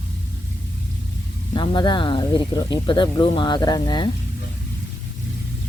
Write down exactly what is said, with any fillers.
நம்ம தான் விரிக்கிறோம். இப்போ தான் ப்ளூம் ஆகுறாங்க.